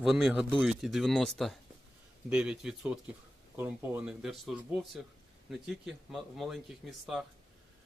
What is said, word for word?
Вони годують і дев'яносто дев'ять відсотків корумпованих держслужбовців не тільки в маленьких містах,